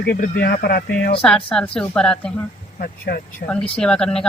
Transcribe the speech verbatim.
के वृद्ध यहाँ पर आते हैं और साठ साल से ऊपर आते हैं। अच्छा अच्छा। उनकी सेवा करने का